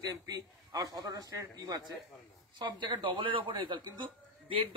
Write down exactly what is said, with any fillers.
MP, আমার সতেরোটা স্টেটের টিম আছে, সব জায়গায় ডবলের ওপর রেজাল্ট, কিন্তু দেড়